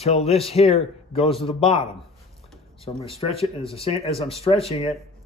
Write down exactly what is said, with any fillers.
till this here goes to the bottom. So I'm going to stretch it, and as, as I'm stretching it,